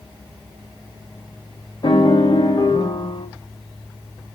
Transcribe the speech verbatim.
(no speech)